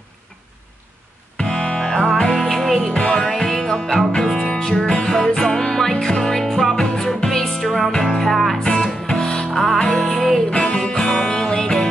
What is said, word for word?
I hate worrying about the future, cause all my current problems are based around the past. I hate